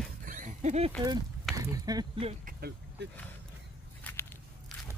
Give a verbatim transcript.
Look.